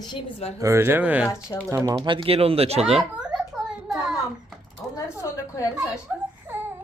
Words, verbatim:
şeyimiz var. Öyle mi? Açalım. Tamam hadi gel onu da açalım. Tamam. Onları sonra koyarız aşkım.